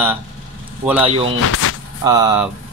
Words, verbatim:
uh, wala yung uh,